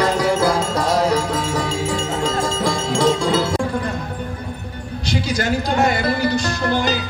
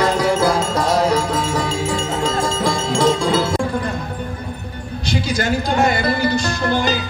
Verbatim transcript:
সে কি জানিত না এমনই দুঃসময়